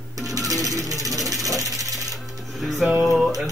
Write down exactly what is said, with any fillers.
So, and